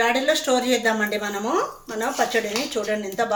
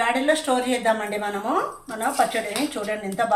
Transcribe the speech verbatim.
గాడిలో స్టోర్ చేద్దామండి మనము మన పచ్చడిని. చూడండి ఎంత